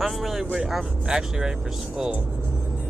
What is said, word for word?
I'm really, I'm actually ready for school.